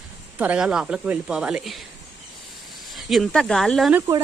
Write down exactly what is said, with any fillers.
త్వరగా లోపలికి వెళ్ళిపోవాలి. ఇంత గాల్లోనూ కూడా